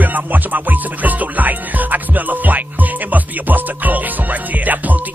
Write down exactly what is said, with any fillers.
I'm watching my way to the crystal light. I can smell a fight. It must be a buster close. So right there, that punk